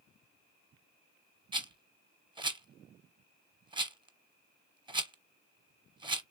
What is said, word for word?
(no speech)